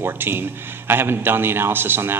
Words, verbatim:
fourteen. I haven't done the analysis on that.